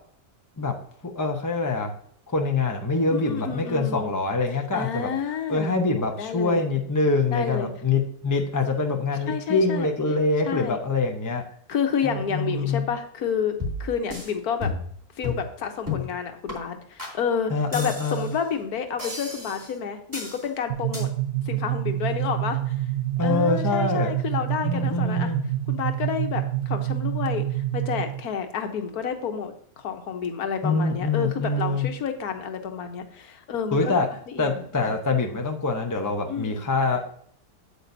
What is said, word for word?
แบบเออเขาเรียกอะไรอะคนในงานอะไม่เยอะอืบิ่มแบบไม่เกินมสองร้อยอะไรเงี้ยก็อาจจะแบบเออให้บิ่มแบบได้เลยช่วยนิดนึงในการได้เลยแบบนิดนิดอาจจะเป็นแบบงานใช่นิตติ้งใช่ใช่เล็กใช่ ๆหรือแบบอะไรอย่างเงี้ยคือคืออือย่างอย่างบิ่มมใช่ปะคือคือเนี่ยบิ่มก็แบบฟิลแบบสะสมผลงานอะคุณบาสเอออ่าแล้วแบบอ่าอ่าสมมุติว่าบิ่มได้เอาไปช่วยคุณบาสใช่ไหมบิ่มก็เป็นการโปรโมทสินค้าของบิ่มด้วยนึกออกปะเออเออใช่ใช่ใช่คือเราได้กันทั้งสองนะอะคุณบาสก็ได้แบบของชำร่วยมาแจกแขกอ่ะบิ่มก็ได้โปรโมทของของบิ่มอะไรปอืมระมาณเนี้ยอืมอืเออคือแบบเราม ช่วยช่วยกันอะไรประมาณเนี้ยเออมันก็อุ้ยแต่แต่ดีแต่แต่บิ่มไม่ต้องกลัวนะเดี๋ยวเราแบบอืมมีค่า